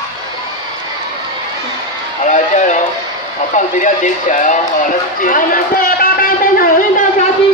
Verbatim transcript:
好来，加油！好，棒子一定要捡起来哦！好，那是接。好，我们谢谢八班分享运动小品。